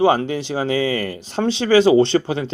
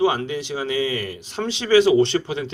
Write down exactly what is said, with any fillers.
안 된 시간에 삼십에서 오십 퍼센트